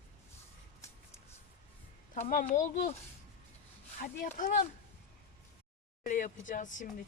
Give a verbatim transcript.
Tamam oldu. Hadi yapalım. Böyle yapacağız şimdi.